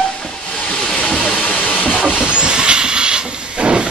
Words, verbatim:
(no speech)